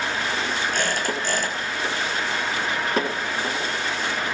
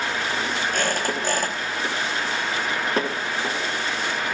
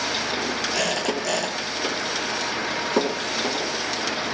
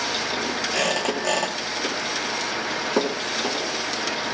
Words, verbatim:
(no speech)